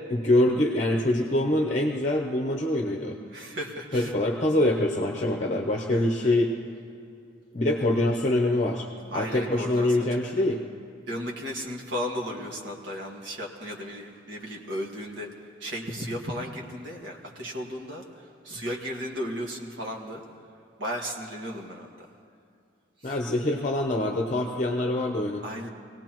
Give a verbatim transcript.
Gördü yani çocukluğumun en güzel bulmaca oyunuydu. Çocuk olarak puzzle yapıyorsun akşama kadar. Başka bir şey... Bir de koordinasyon önemi var. Aynen, tek başına oynayabileceğim bir şey değil. Yanındakine sinir falan da olamıyorsun hatta yanlış yaptın ya da ne bileyim öldüğünde şey suya falan girdiğinde yani ateş olduğunda suya girdiğinde ölüyorsun falan da bayağı sinirleniyordum ben hatta. Ya zehir falan da vardı, tuhaf yanları vardı oyunun. Aynen.